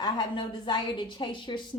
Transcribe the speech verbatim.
I have no desire to chase your